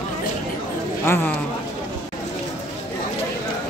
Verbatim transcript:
ఆహా